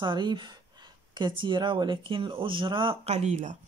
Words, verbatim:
المصاريف كثيرة ولكن الأجرة قليلة.